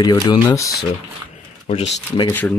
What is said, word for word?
video doing this, so we're just making sure